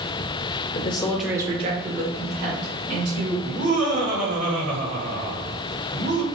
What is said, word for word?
but the soldier is rejected with contempt into